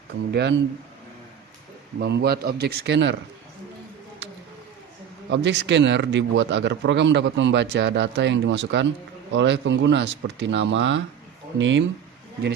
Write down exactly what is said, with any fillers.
Kemudian membuat objek scanner. Objek scanner dibuat agar program dapat membaca data yang dimasukkan oleh pengguna seperti nama, N I M,